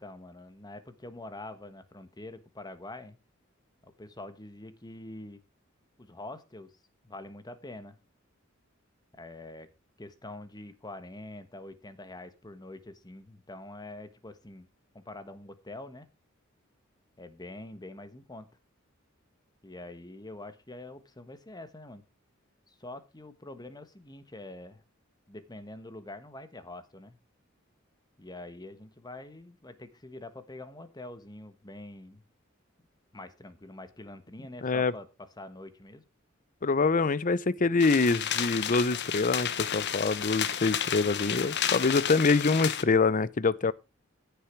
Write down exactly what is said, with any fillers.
Então, mano, na época que eu morava na fronteira com o Paraguai, o pessoal dizia que os hostels valem muito a pena. É questão de quarenta, oitenta reais por noite, assim. Então é tipo assim, comparado a um hotel, né? É bem, bem mais em conta. E aí eu acho que a opção vai ser essa, né, mano? Só que o problema é o seguinte, é dependendo do lugar não vai ter hostel, né? E aí a gente vai vai ter que se virar pra pegar um hotelzinho bem mais tranquilo, mais pilantrinha, né? Só É, pra passar a noite mesmo. provavelmente vai ser aqueles de doze estrelas, né? Que o pessoal fala doze, três estrelas ali. ou Talvez até meio de uma estrela, né? Aquele hotel.